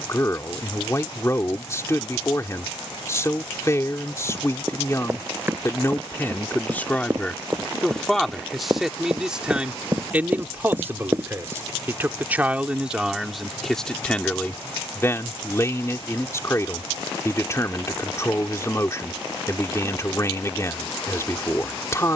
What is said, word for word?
A girl in a white robe stood before him, so fair and sweet and young that no pen could describe her. "Your father has set me this time an impossible test." He took the child in his arms and kissed it tenderly. Then, laying it in its cradle, he determined to control his emotion and began to reign again as before.